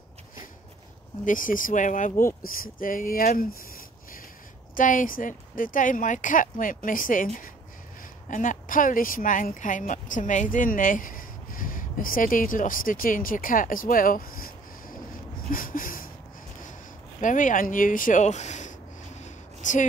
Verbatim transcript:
This is where I walked the um, day the day my cat went missing, and that Polish man came up to me, didn't he? And said he'd lost a ginger cat as well. Very unusual. Two